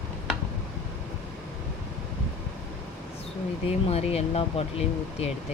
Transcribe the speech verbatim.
so இதே மாதிரி எல்லா பாட்டிலையும் ஊற்றி எடுத்து